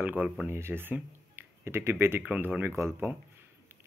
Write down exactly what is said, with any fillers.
গল্প নিয়ে এসেছি। এটি একটি ব্যতিক্রম ধর্মী গল্প।